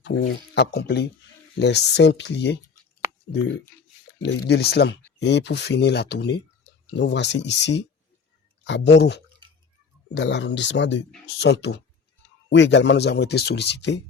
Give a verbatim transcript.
pour accomplir les cinq piliers de, de l'islam. Et pour finir la tournée, nous voici ici à Bonro, dans l'arrondissement de Sonto, où également nous avons été sollicités